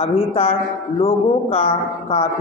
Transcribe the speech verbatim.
अभी तक लोगों का काफ़ी